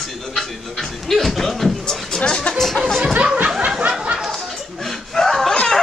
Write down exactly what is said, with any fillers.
See, let me see, let me see.